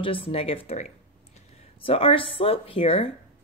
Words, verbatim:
just negative three. So our slope here